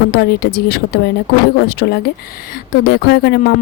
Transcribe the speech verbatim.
তো আর এটা জিজ্ঞেস করতে পারি না, খুবই কষ্ট লাগে। তো দেখো এখানে মামা